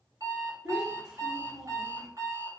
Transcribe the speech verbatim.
Great. Okay.